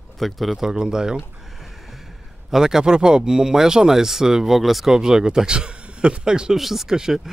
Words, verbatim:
te, które to oglądają. A tak a propos, moja żona jest w ogóle z Kołobrzegu, także, także wszystko się